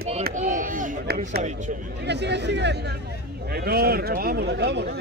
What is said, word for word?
Corre, corre, se ha dicho. Sigue, sigue, sigue. Aitor, vámonos, vámonos.